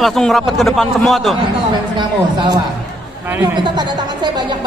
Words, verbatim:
Langsung rapat ke depan semua tuh. Kita tanda tangan saya banyak.